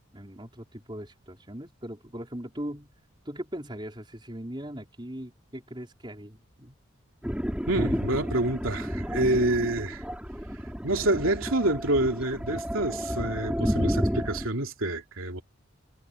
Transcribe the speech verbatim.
en otro tipo de situaciones, pero pues, por ejemplo, tú, ¿tú qué pensarías? Así, si vinieran aquí, ¿qué crees que harían? Mm, buena pregunta. Eh, no sé, de hecho, dentro de, de- de estas eh, posibles explicaciones que, que